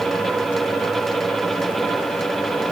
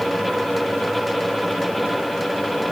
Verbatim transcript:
(no speech)